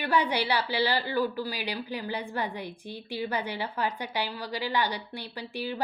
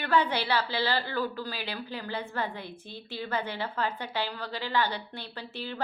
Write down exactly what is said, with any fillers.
तीळ भाजायला आपल्याला लो टू मिडियम फ्लेमलाच भाजायची. तीळ भाजायला फारसा टाईम वगैरे लागत नाही, पण तीळ